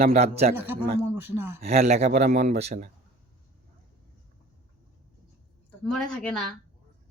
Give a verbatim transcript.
নাম রাজ্জাক। হ্যাঁ, লেখাপড়া মন বসে না, মনে থাকে না।